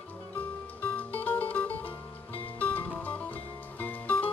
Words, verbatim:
(no speech)